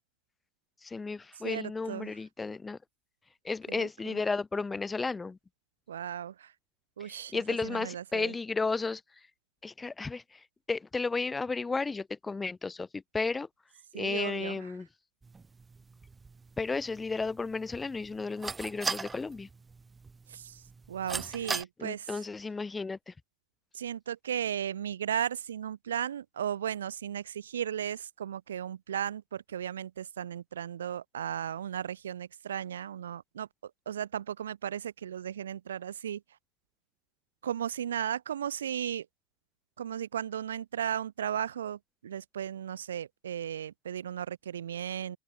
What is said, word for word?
Se me fue el Cierto. nombre ahorita. de- no, Es, es liderado por un venezolano Wow. Uy, y es de esa sí los no me más la sabía. peligrosos. El car- a ver, te, te lo voy a averiguar y yo te comento, Sofi, pero, Sí, obvio. em, pero eso es liderado por un venezolano y es uno de los más peligrosos de Colombia. Wow, sí, pues Entonces, imagínate. siento que migrar sin un plan, o bueno, sin exigirles como que un plan, porque obviamente están entrando a una región extraña, uno, no, o o sea, tampoco me parece que los dejen entrar así, como si nada, como si, como si cuando uno entra a un trabajo les pueden, no sé, eh, pedir unos requerimientos